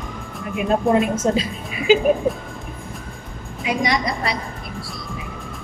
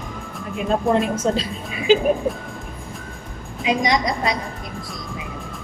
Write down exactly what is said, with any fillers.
Lagi na po na ni usad. I'm not a fan of kimchi.